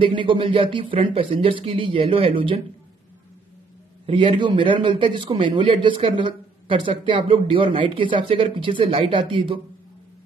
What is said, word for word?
देखने को मिल जाती है। फ्रंट पैसेंजर्स के लिए yellow halogen. Rear view mirror मिलता है जिसको मैनुअली एडजस्ट कर कर सकते हैं आप लोग डे और नाइट के हिसाब से, अगर पीछे से लाइट आती है तो।